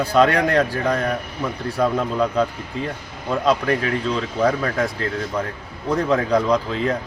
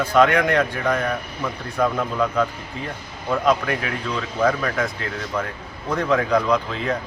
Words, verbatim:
ਸਾਰਿਆਂ ਨੇ ਅੱਜ ਜਿਹੜਾ ਹੈ ਮੰਤਰੀ ਸਾਹਿਬ ਨਾਲ ਮੁਲਾਕਾਤ ਕੀਤੀ ਹੈ ਔਰ ਆਪਣੇ ਜਿਹੜੀ ਜੋ ਰਿਕੁਆਇਰਮੈਂਟ ਹੈ ਇਸ ਡੇਰੇ ਦੇ ਬਾਰੇ ਉਹਦੇ ਬਾਰੇ ਗੱਲਬਾਤ ਹੋਈ ਹੈ।